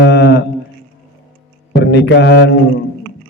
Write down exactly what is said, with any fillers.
pernikahan